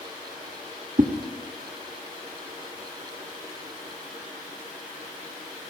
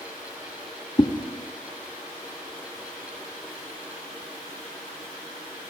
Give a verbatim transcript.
(no speech)